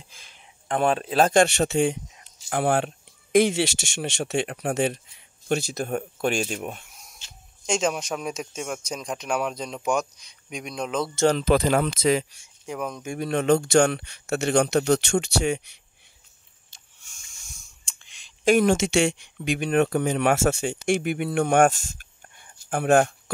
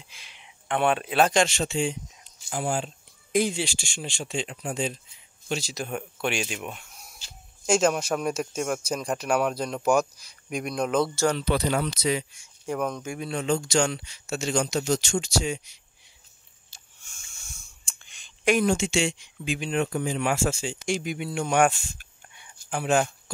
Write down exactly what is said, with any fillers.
আমার এলাকার সাথে আমার এই যে স্টেশনের সাথে আপনাদের পরিচিত করিয়ে দিব। এই যে আমার সামনে দেখতে পাচ্ছেন ঘাটে নামার জন্য পথ, বিভিন্ন লোকজন পথে নামছে এবং বিভিন্ন লোকজন তাদের গন্তব্য ছুটছে। এই নদীতে বিভিন্ন রকমের মাছ আছে, এই বিভিন্ন মাছ আমরা